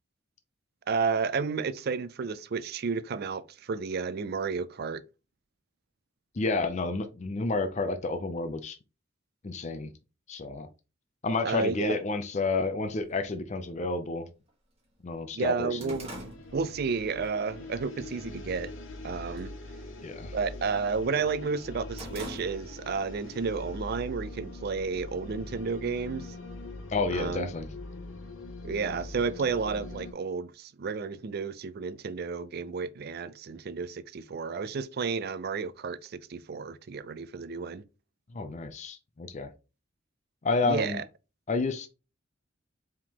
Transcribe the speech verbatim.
Uh, I'm excited for the Switch two to come out for the uh, new Mario Kart. Yeah, no, the new Mario Kart, like the open world, looks insane. So I might try uh, to get yeah. it once uh once it actually becomes available. No, yeah, we'll, we'll see. Uh, I hope it's easy to get. Um, yeah. But uh, what I like most about the Switch is uh, Nintendo Online, where you can play old Nintendo games. Oh yeah, um, definitely. Yeah, so I play a lot of like old regular Nintendo, Super Nintendo, Game Boy Advance, Nintendo sixty-four. I was just playing uh, Mario Kart sixty-four to get ready for the new one. Oh, nice. Okay. I um, yeah. I used